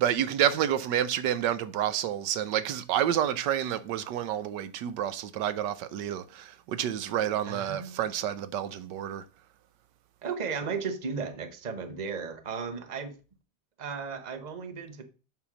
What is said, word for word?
But you can definitely go from Amsterdam down to Brussels. And like, because I was on a train that was going all the way to Brussels, but I got off at Lille, which is right on the French side of the Belgian border. Okay, I might just do that next time I'm there. Um, I've uh, I've only been to